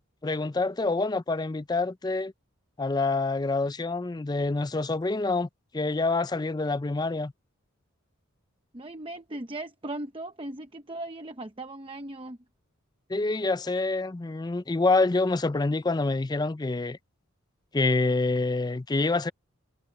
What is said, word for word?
preguntarte, o bueno, para invitarte a la graduación de nuestro sobrino, que ya va a salir de la primaria. No inventes, ya es pronto, pensé que todavía le faltaba un año. Sí, ya sé. mm, Igual yo me sorprendí cuando me dijeron que, que, que iba a ser